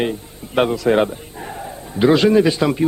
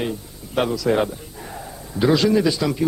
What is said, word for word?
da Dulce Rada. Drużyny wystąpiły